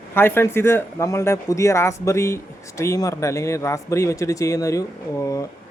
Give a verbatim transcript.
hi friends, ഇത് നമ്മളുടെ പുതിയ റാസ്ബെറി സ്ട്രീമറിൻ്റെ അല്ലെങ്കിൽ റാസ്ബെറി വെച്ചിട്ട് ചെയ്യുന്നൊരു